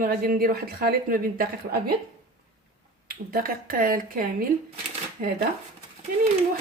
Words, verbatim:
غادي ندير واحد الخليط ما بين الدقيق الابيض والدقيق الكامل. هذا يعني